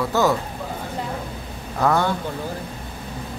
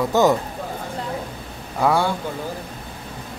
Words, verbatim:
to? Ah,